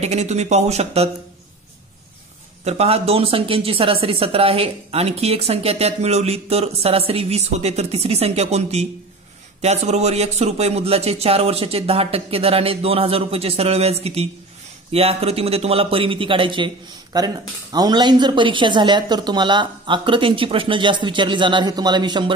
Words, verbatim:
ठिकाणी तुम्ही पाहू शकतात. तर पहा, दोन संख्यांची सरासरी सतरा आहे, आणखी एक संख्या त्यात मिळवली तर सरासरी वीस होते. तर तिसरी संख्या कोणती? त्याचबरोबर एकशे रुपये मुदलाचे चार वर्षाचे दहा टक्के दराने दोन हजार रुपयाचे सरळ व्याज किती? या आकृतीमध्ये तुम्हाला परिमिती काढायची आहे. कारण ऑनलाईन जर परीक्षा झाल्या तर तुम्हाला आकृत्यांची प्रश्न जास्त विचारले जाणार, हे तुम्हाला मी शंभर